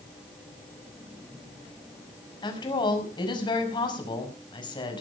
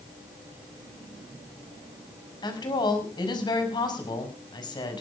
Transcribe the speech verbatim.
After all, it is very possible, I said.